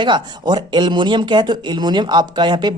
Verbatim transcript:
और एल्युमिनियम क्या है, तो एल्युमिनियम आपका यहाँ पे